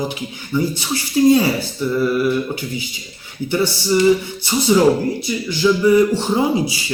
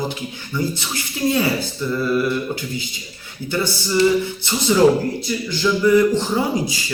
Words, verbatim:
No i coś w tym jest, yy, oczywiście. I teraz yy, co zrobić, żeby uchronić się